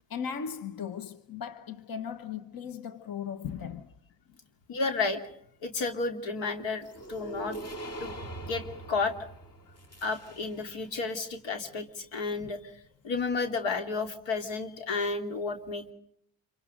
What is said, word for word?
enhance those, but it cannot replace the core of them. You're right. It's a good reminder to not to get caught up in the futuristic aspects and remember the value of present and what make